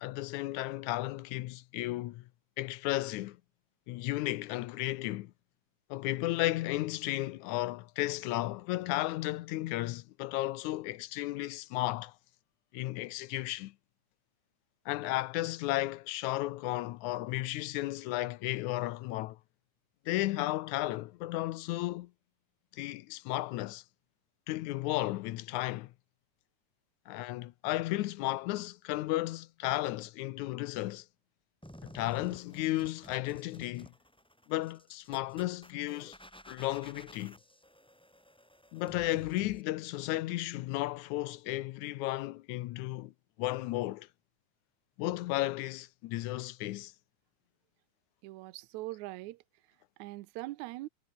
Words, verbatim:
At the same time, talent keeps you expressive, unique, and creative. Uh, people like Einstein or Tesla were talented thinkers but also extremely smart in execution. And actors like Shah Rukh Khan or musicians like A R. Rahman, they have talent but also the smartness to evolve with time. And I feel smartness converts talents into results. Talents gives identity, but smartness gives longevity. But I agree that society should not force everyone into one mold. Both qualities deserve space. You are so right. And sometimes